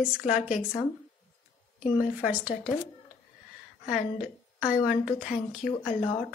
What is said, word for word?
this clerk exam in my first attempt, and I want to thank you a lot